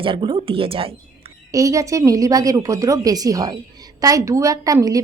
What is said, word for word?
বাজারগুলোও দিয়ে যায়। এই গাছে মিলিবাগের উপদ্রব বেশি হয়, তাই দু একটা মিলি